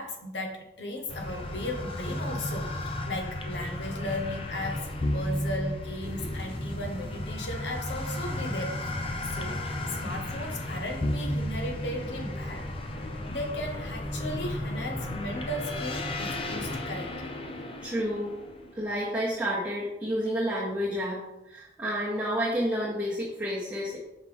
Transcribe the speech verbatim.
that trains our ba- brain also, like language learning apps, puzzle games, and even meditation apps also be there. So smartphones aren't being inherently bad. They can actually enhance mental skill if used correctly. True. Like I started using a language app and now I can learn basic phrases